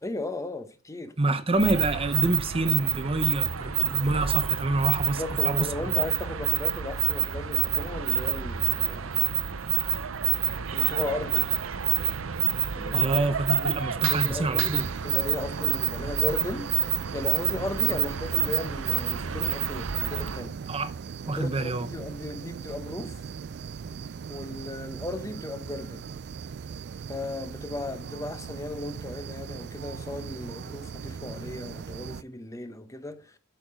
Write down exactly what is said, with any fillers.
ايوه اه اه في كتير. مع احترامي هيبقى قدامي بسين بميه بميه صافيه تماما، اروح ابص بالظبط. ولو ابص. لو انت عايز تاخد وحدات، يبقى احسن وحدات اللي تاخدها اللي هي ال- اللي بتبقى ارضي. اللي اه فاهم، بيبقى مفتوح على الوحدات البسين على الارضي طول. بتبقى ليها اصلا، بيبقى ليها جاردن. يا الوحدات الارضي يا الوحدات اللي هي ال- السكون الاخير الدور التاني. اه واخد الوحدات بالي الارضي اه. بتبقى دي, دي بتبقى بروف، والارضي بتبقى بجاردن. فبتبقى بتبقى احسن يعني لو انتوا عيلة يعني او كده، سواء البروف هتطلعوا عليه او هتقعدوا فيه بالليل او كده.